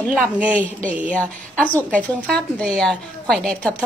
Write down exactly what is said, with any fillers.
làm nghề để áp dụng cái phương pháp về khỏe đẹp thập